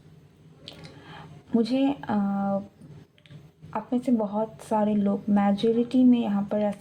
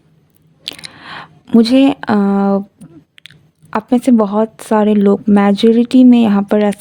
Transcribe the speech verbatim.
मुझे अ, आप में से बहुत सारे लोग मेजॉरिटी में यहाँ पर ऐसा